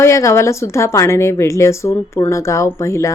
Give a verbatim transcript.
या गावाला सुद्धा पाण्याने वेढले असून पूर्ण गाव महिला